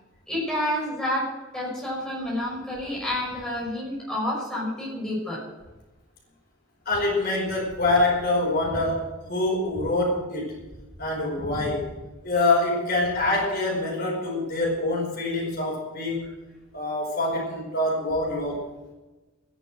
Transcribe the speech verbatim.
It has that touch of a melancholy and a hint of something deeper. And it makes the character wonder who wrote it and why. Uh, it can act a mirror to their own feelings of being uh, forgotten or overlooked.